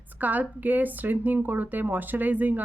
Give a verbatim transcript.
ಸ್ಕಾಲ್ಪ್ಗೆ strengthening ಕೊಡುತ್ತೆ, moisturising